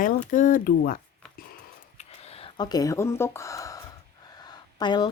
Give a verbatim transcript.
pile kedua. Oke, untuk pile